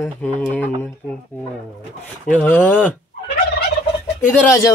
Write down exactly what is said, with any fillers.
इधर आ जाओ।